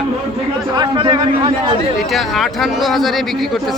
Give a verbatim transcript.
এটা আটান্ন হাজারে বিক্রি করতেছে।